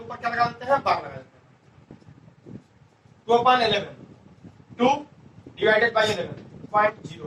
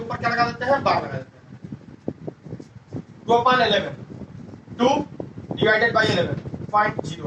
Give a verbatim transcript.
ऊपर क्या लगा देते हैं, बार लगा देते हैं। Two upon eleven, two divided by eleven point zero